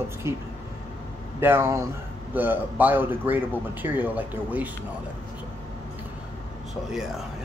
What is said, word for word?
helps keep down the biodegradable material like their waste and all that. So, so yeah.